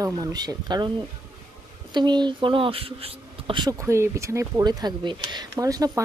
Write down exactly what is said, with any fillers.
মানুষের, কারণ তুমি কোনো অসুখ অসুখ হয়ে বিছানায় পড়ে থাকবে, মানুষ না